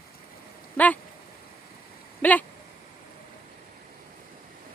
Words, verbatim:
Ba. Bila.